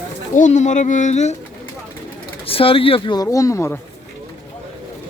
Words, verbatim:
on numara böyle sergi yapıyorlar. on numara.